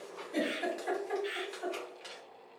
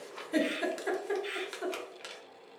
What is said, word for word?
(no speech)